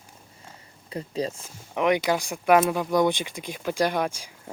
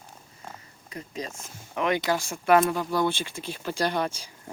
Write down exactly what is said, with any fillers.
Капец. Ой, красота, надо было лучик таких потягать.